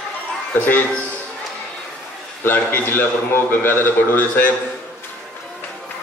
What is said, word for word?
तसेच लाडके जिल्हा प्रमुख गंगाधर बडोले साहेब,